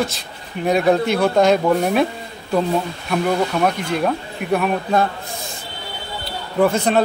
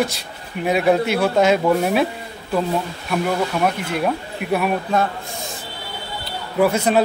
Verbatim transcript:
कुछ मेरे गलती होता है बोलने में तो हम लोगों को क्षमा कीजिएगा, क्योंकि हम उतना प्रोफेशनल